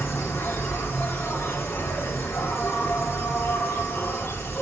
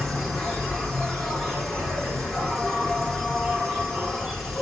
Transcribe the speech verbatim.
(no speech)